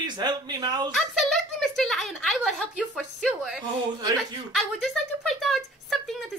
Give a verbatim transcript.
please help me, Mouse? Absolutely, Mister Lion. I will help you for sure. Oh, thank but you. I would just like to point out something that is